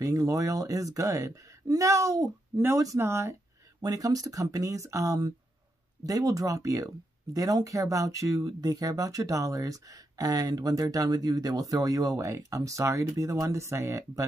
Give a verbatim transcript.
being loyal is good. No, no, it's not. When it comes to companies, um, they will drop you. They don't care about you. They care about your dollars. And when they're done with you, they will throw you away. I'm sorry to be the one to say it, but